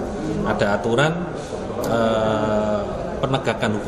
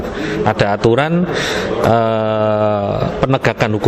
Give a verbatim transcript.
ada aturan uh, penegakan hukum